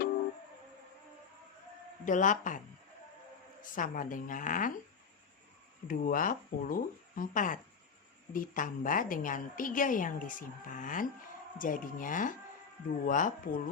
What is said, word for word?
delapan sama dengan dua puluh empat. Ditambah dengan tiga yang disimpan, jadinya dua puluh